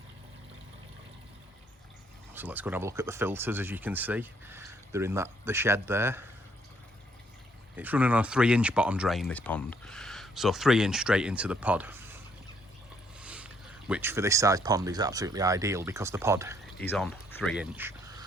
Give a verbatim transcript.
So let's go and have a look at the filters. As you can see, they're in that the shed there. It's running on a three inch bottom drain, this pond. So three inch straight into the pod, which for this size pond is absolutely ideal because the pod is on three inch.